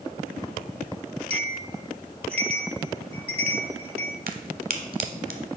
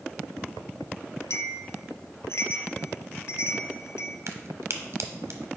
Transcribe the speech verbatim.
(no speech)